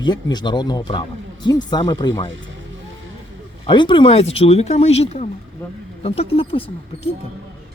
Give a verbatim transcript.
об'єкт міжнародного права. Ким саме приймається? А він приймається чоловіками і жінками. Там так і написано, прикиньте.